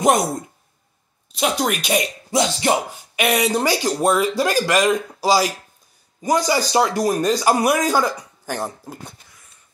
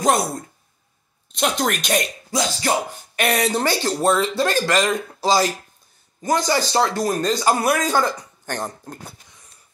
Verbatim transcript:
road to three K. Let's go. And to make it worse, to make it better, like, once I start doing this, I'm learning how to, hang on.